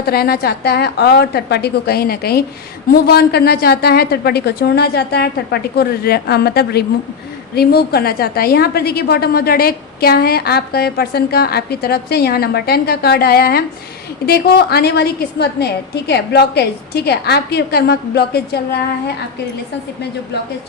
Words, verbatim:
रहना चाहता है और थर्ड पार्टी को कहीं ना कहीं मूव ऑन करना चाहता है, थर्ड पार्टी को छोड़ना चाहता है, थर्ड पार्टी को मतलब रिमूव रिमूव करना चाहता है। यहाँ पर देखिए बॉटम ऑफ द डेक क्या है आपका पर्सन का आपकी तरफ से, यहाँ नंबर टेन का कार्ड आया है। देखो आने वाली किस्मत में, ठीक है, ब्लॉकेज, ठीक है, आपकी कर्मा ब्लॉकेज चल रहा है, आपके रिलेशनशिप में जो ब्लॉकेज